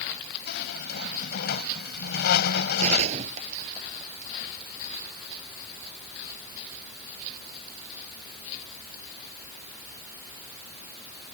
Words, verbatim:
(no speech)